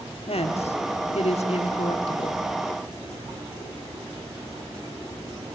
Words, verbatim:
Yes, it is very important.